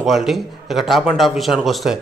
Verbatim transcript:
Quality. ఇక top and top విషయానికి వస్తే